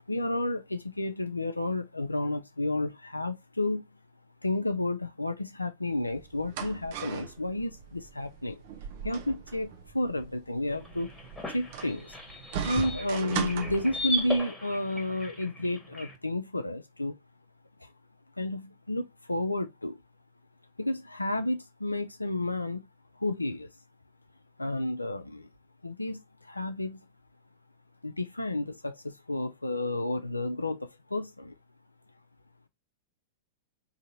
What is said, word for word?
We are all educated, we are all uh, grown-ups, we all have to think about what is happening next, what will happen next, why is this happening. We have to check for everything, we have to check things. So um, this is will be uh, a great uh, thing for us to kind of look forward to, because habits makes a man who he is, and um, these habits define the success of uh, or the growth of a person.